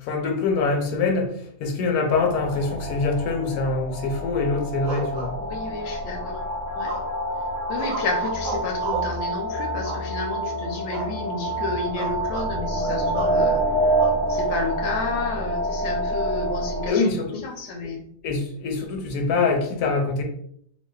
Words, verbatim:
Enfin, deux clones dans la même semaine, est-ce qu'il y en a pas un, t'as l'impression que c'est virtuel ou c'est un- ou c'est faux et l'autre c'est vrai, tu vois? Oui, oui, je suis d'accord. Ouais. Oui, oui, puis après, tu sais pas trop où t'en es non plus, parce que finalement, tu te dis, mais lui, il me dit qu'il est le clone, mais si ça se trouve, euh, c'est pas le cas. Euh, c'est un peu. Bon, c'est une Et question oui, de surtout, confiance, mais. et, et surtout, tu sais pas à qui t'as raconté